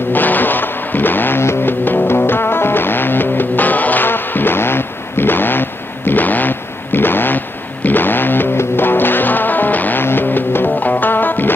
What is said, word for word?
(no speech)